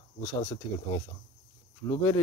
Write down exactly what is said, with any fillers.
우산 스틱을 통해서. 블루베리